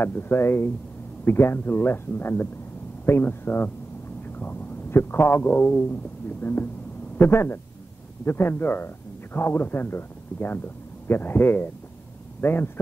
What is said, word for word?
had to say, began to lessen, and the famous uh, Chicago, Chicago defendant, defendant, defender, Chicago Defender began to get ahead. They instructed